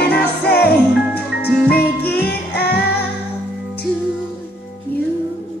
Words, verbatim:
can I say to make it up to you?